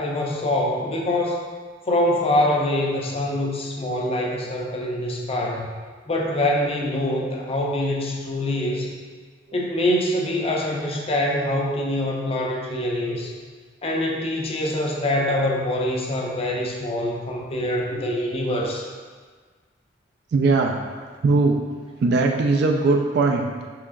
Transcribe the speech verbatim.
I was shocked because from far away the sun looks small like a circle in the sky. But when we know the, how big it truly is, it makes we us understand how tiny our planet really is. And it teaches us that our worries are very small compared to the universe. Yeah, true. That is a good point.